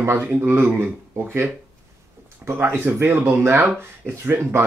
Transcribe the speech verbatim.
Magic into Lulu, okay? But that is available now. It's written by